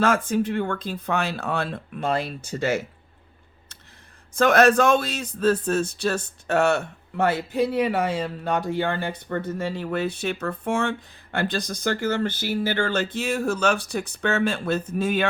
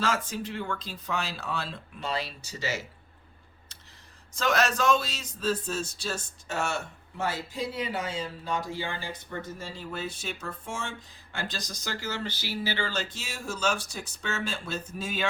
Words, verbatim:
not seem to be working fine on mine today. So as always, this is just uh, my opinion. I am not a yarn expert in any way, shape, or form. I'm just a circular machine knitter like you who loves to experiment with new yarn.